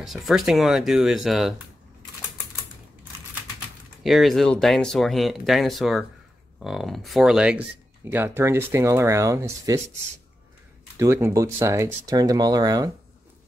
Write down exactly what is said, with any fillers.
So first thing we want to do is uh, here is a little dinosaur hand, dinosaur um, forelegs. You got to turn this thing all around, his fists. Do it in both sides. Turn them all around.